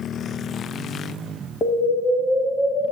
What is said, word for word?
(no speech)